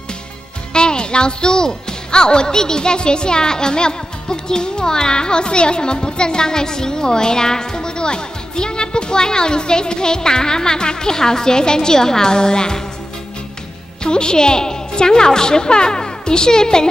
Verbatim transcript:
哎，老苏，哦，我弟弟在学校啊，有没有不听话啦，或是有什么不正当的行为啦，对不对？只要他不乖哦，你随时可以打他、骂他，给好学生就好了啦。同学，讲老实话，你是本